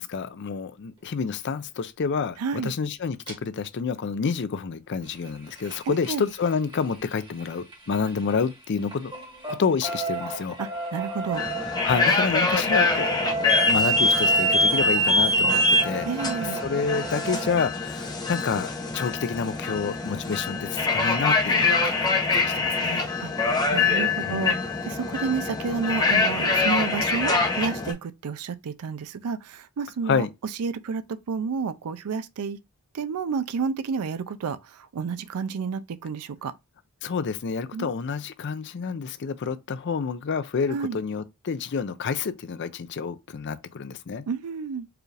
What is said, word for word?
すか、もう、ん、日々のスタンスとしては、はい。私の授業に来てくれた人にはこのにじゅうごふんがいっかいの授業なんですけど、そこでひええ。とつは何か持って帰ってもらう、学んでもらうっていうのことことを意識してるんですよ。あ、なるほど。はい、だから何かしらこう、学びをひとつ提供できればいいかなと思ってえて、そえ。れだけじゃ、なんか長期的な目標、モチベーションって続かないなっていうのをかなり感じてますね。あ、なるほど。で、そこでね、先ほどの、あの、その場所を増やしていくっておっしゃっていたんですが、ま、その、はい。教えるプラットフォームをこう増やしていっても、ま、基本的にはやることは同じ感じになっていくんでしょうか？そうですね、やるこうん。とは同じ感じなんですけど、プロッタフォームが増えるこはい。とによって、授業の回数っていうのがいちにち多くなってくるんですね。うーん。